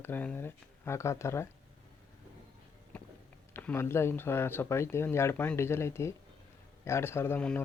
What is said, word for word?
ಅಂದರೆ ಹಾಕತ್ತಾರ. ಮೊದಲ ಇನ್ನು ಸ್ವಲ್ಪ ಐತಿ, ಒಂದು ಎರಡು ಪಾಯಿಂಟ್ ಡೀಸೆಲ್ ಐತಿ. ಎರಡು ಸಾವಿರದ ಮುನ್ನೂರು